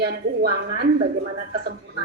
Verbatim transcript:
keuangan, bagaimana kesempurnaan